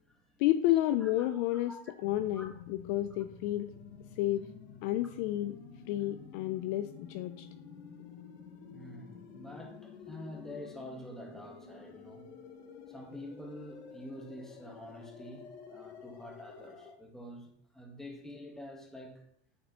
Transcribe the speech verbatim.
People are more honest online because they feel safe, unseen, free, and less judged. Mm, but uh, there is also the dark side, you know. Some people use this uh, honesty uh, to hurt others because uh, they feel it as like